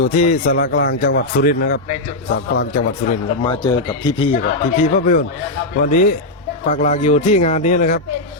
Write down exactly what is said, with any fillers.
อยู่ที่สารกลางจังหวัดสุรินทร์นะครับสารกลางจังหวัดสุรินทร์มาเจอกับพี่ๆครับพี่ๆภาพยนตร์วันนี้ปักหลักอยู่ที่งานนี้นะครับ